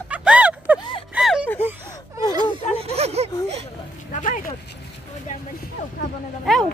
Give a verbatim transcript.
Dapat itu. Oh, jangan benci.